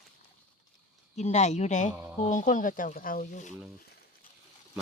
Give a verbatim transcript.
กินได้อยู่เด้โค้งคนก็เจ้าก็เอาอยู่